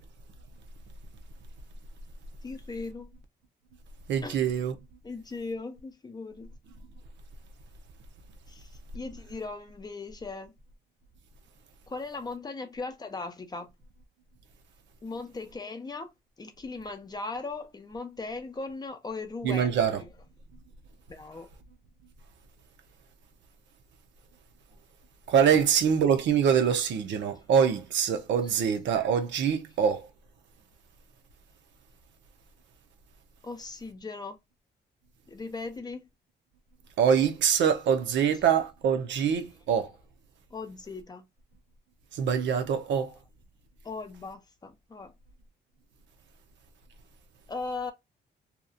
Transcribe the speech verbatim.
Tirreno. Egeo. Egeo, figurati. Io ti dirò invece, qual è la montagna più alta d'Africa? Il Monte Kenya, il Kilimangiaro, il Monte Elgon o il Di Ruwenzori? mangiare. Bravo. Qual è il simbolo chimico dell'ossigeno? O X, O Z, O G, O. Ossigeno. Ripetili. O X, O Z, O G, O. O Z. Sbagliato, O. O e basta. Vabbè. Eh,